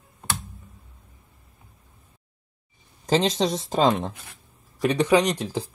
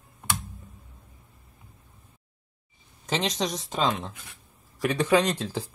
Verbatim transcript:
Конечно же странно. Предохранитель-то в